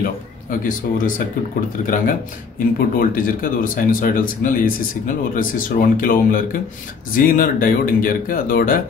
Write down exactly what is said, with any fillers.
Okay, so ஒரு circuit கொடுத்துருக்குறாங்க. Input voltage இருக்குது, அது ஒரு சைனசாய்டல் சிக்னல், ஏசி சிக்னல், ஒரு ரெசிஸ்டர் ஒன் கிலோ ஓமில் இருக்குது, ஜீனர் டயோட் இங்கே இருக்குது, அதோட